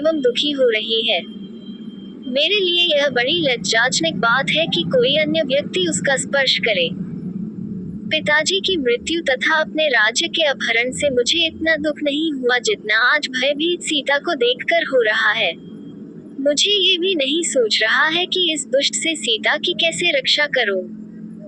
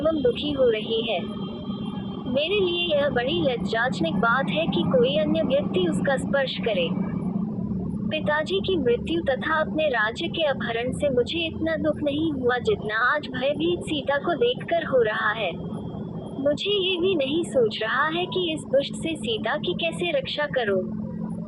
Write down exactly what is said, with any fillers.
एवं दुखी हो रही है। मेरे लिए यह बड़ी लज्जाजनक बात है कि कोई अन्य व्यक्ति उसका स्पर्श करे। पिताजी की मृत्यु तथा अपने राज्य के अपहरण से मुझे इतना दुख नहीं हुआ जितना आज भयभीत सीता को देखकर हो रहा है। मुझे ये भी नहीं सोच रहा है कि इस दुष्ट से सीता की कैसे रक्षा करूं।